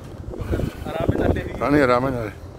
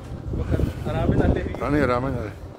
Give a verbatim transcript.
आराम में आराम में